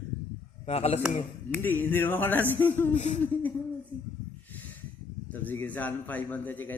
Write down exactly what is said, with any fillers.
Nakakalasing eh. Hindi, hindi naman ako lasing. Sabi sige saan five hundred